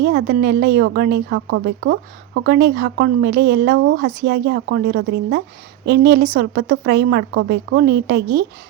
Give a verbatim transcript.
ಅದನ್ನೆಲ್ಲ ಈ ಒಗ್ಗರಣೆಗೆ ಹಾಕ್ಕೋಬೇಕು. ಒಗ್ಗರಣೆಗೆ ಹಾಕ್ಕೊಂಡ್ಮೇಲೆ ಎಲ್ಲವೂ ಹಸಿಯಾಗಿ ಹಾಕ್ಕೊಂಡಿರೋದ್ರಿಂದ ಎಣ್ಣೆಯಲ್ಲಿ ಸ್ವಲ್ಪ ಹೊತ್ತು ಫ್ರೈ ಮಾಡ್ಕೋಬೇಕು ನೀಟಾಗಿ.